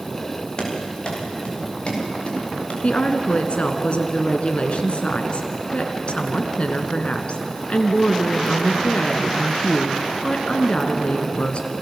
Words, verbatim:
The article itself was of the regulation size, but somewhat thinner perhaps, and bordering on the fair and few, but undoubtedly gross